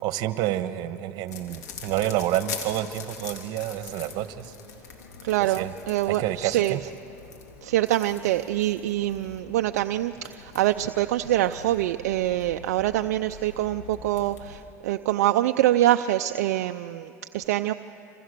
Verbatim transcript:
o siempre en, en, en, en horario laboral todo el tiempo, todo el día, a veces en las noches. Claro, pues, eh, hay que dedicarse sí, tiempo. Ciertamente. Y, y bueno, también, a ver, se puede considerar hobby. Eh, ahora también estoy como un poco, eh, como hago microviajes, eh, este año